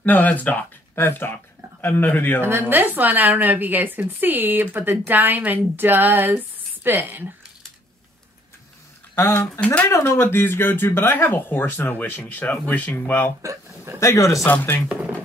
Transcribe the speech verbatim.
No, that's Doc. That's Doc. No. I don't know who the other and one was. And then this one, I don't know if you guys can see, but the diamond does spin. Um, and then I don't know what these go to, but I have a horse and a wishing shell, wishing well. They go to something.